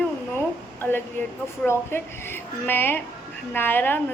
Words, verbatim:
No अलग rate का frock है। मैं नायरा